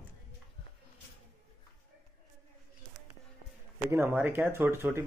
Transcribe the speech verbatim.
लेकिन हमारे क्या है, छोटी छोटी